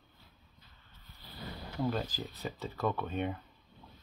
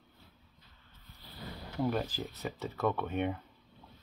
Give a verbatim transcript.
I'm glad she accepted Coco here.